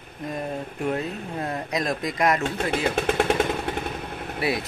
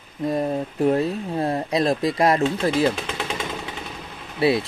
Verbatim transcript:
tưới L P K đúng thời điểm để